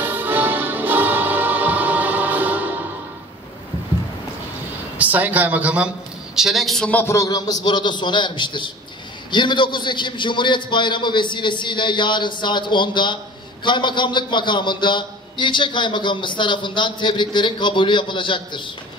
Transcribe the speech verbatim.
Sayın Kaymakamım, çelenk sunma programımız burada sona ermiştir. yirmi dokuz Ekim Cumhuriyet Bayramı vesilesiyle yarın saat onda Kaymakamlık makamında ilçe kaymakamımız tarafından tebriklerin kabulü yapılacaktır.